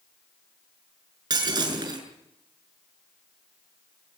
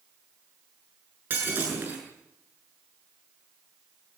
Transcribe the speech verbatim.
(no speech)